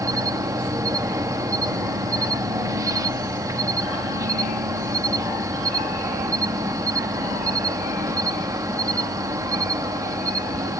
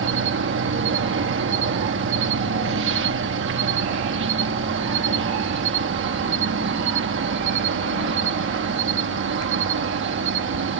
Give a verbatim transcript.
(no speech)